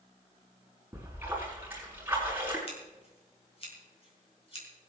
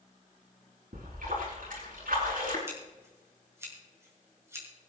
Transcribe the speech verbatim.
(no speech)